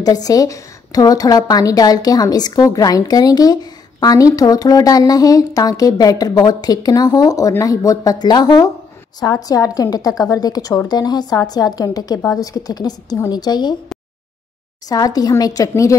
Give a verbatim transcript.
अंदर से थोड़ा थोड़ा पानी डाल के हम इसको ग्राइंड करेंगे। पानी थोड़ा थोड़ा डालना है ताकि बैटर बहुत थिक ना हो और ना ही बहुत पतला हो। सात से आठ घंटे तक कवर दे के छोड़ देना है। सात से आठ घंटे के बाद उसकी थिकनेस इतनी होनी चाहिए। साथ ही हम एक चटनी